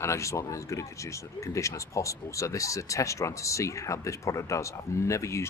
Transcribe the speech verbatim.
and I just want them in as good a condition as possible. So this is a test run to see how this product does. I've never used